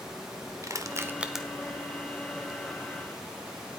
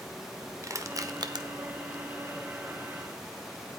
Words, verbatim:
(no speech)